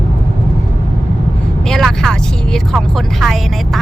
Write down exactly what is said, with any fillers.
เนี่ยแหละค่ะชีวิตของคนไทยในต่าง